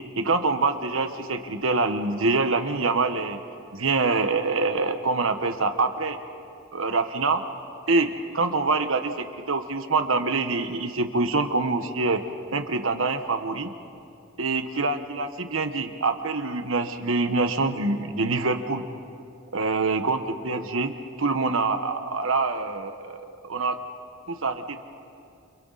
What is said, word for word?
Et quand on base déjà sur ces critères-là, déjà Lamine Yamal vient, euh, comment on appelle ça, après euh, Rafinha. Et quand on va regarder ces critères aussi, Ousmane Dembélé, il, il se positionne comme aussi euh, un prétendant, un favori. Et qu'il a, qu'il a si bien dit, après l'élimination de Liverpool euh, contre le P S G, tout le monde a, là, euh, on a tous arrêté